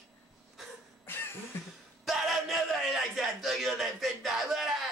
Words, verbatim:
But I've never like that, so you're like,